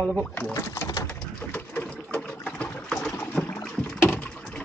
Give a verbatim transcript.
Follow up more.